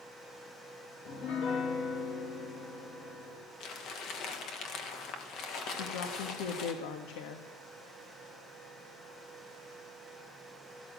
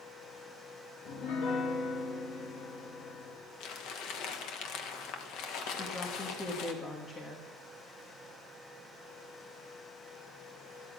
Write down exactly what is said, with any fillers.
This would be a big armchair.